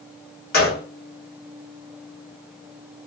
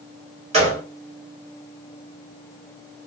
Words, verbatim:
(no speech)